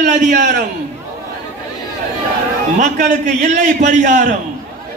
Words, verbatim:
அதிகாரம் மக்களுக்கு இல்லை பரிகாரம்.